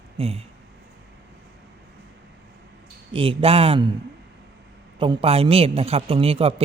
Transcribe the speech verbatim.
นี่อีกด้านตรงปลายมีดนะครับตรงนี้ก็